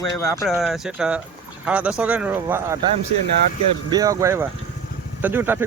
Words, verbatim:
આપણે સાડા દસ વાગ્યાનો ટાઈમ છે ને અત્યારે બે વાગવા આવ્યા તજુ ટ્રાફિક